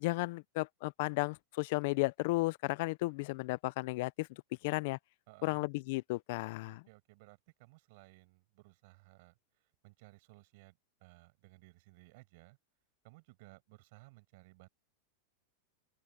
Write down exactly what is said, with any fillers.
jangan ke eee, pandang sosial media terus, karena kan itu bisa mendapatkan negatif untuk pikiran ya, Heeh. kurang lebih gitu, Kak. Oke oke, berarti kamu selain berusaha mencari solusinya, eee, dengan diri sendiri aja, kamu juga berusaha mencari ban